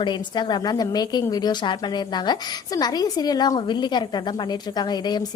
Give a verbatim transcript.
இன்ஸ்டாகிராமில் அந்த making video share பண்ணியிருந்தாங்க. ஸோ நிறைய சீரியல்லாம் அவங்க வில்லி கேரக்டர் தான் பண்ணிட்டு இருக்காங்க. இதயம்